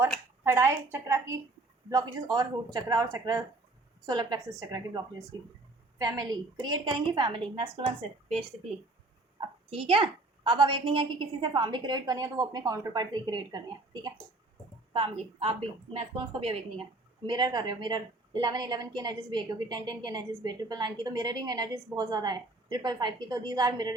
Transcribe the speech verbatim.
और थर्ड आई चक्रा की ब्लॉकेजेस और रूट चक्रा और चक्र सोलर प्लेक्सस चक्रा की ब्लॉकेजेस की फैमिली क्रिएट करेंगी, फैमिली मैस्कुलिन से बेसिकली। अब ठीक है, अब अब एक नहीं है कि किसी से फैमिली क्रिएट करनी है तो वो अपने काउंटर पार्ट से ही क्रिएट करनी है, ठीक है। फैमिली आप भी मैस्कुलिन को भी अवेकनिंग है, मिरर कर रहे हो, मिरर इलेवन इलेवन की एनर्जीज भी है क्योंकि टेन टेन की एनर्जीज भी है, ट्रिपल नाइन की तो मिररिंग एनर्जीज बहुत ज़्यादा है, ट्रिपल फाइव की तो दीज आर मिरर